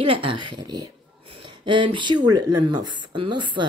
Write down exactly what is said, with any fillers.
إلى آخره. نمشيو للنص. النص